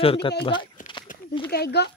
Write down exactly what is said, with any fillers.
Curkat bah. Kaigo.